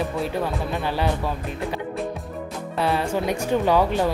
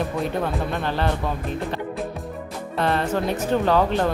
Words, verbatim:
போயிட்டு வந்தோம்னா நல்லாயிருக்கும் அப்படின்ட்டு. So next விலாகில்